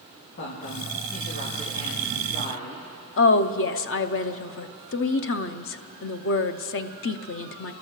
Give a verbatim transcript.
Bum Bum interrupted Annie dryly. Oh yes, I read it over three times, and the words sank deeply into my